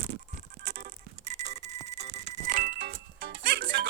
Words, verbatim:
Victor